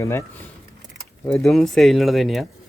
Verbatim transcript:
ഇതും സെയിലിനുള്ളത് തന്നെയാണ്.